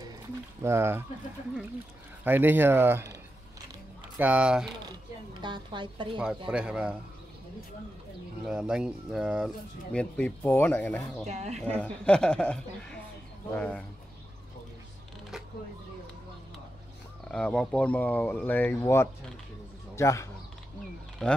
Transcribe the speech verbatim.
và hay này ca ca thoại pre thoại pre và đang miền pipo này này và bong pol mà lấy vót cha